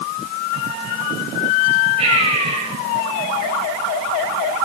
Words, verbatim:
(no speech)